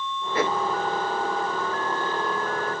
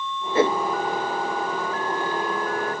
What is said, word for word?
(no speech)